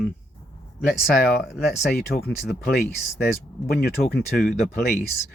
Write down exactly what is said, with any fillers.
let's say uh, let's say you're talking to the police. There's when you're talking to the police,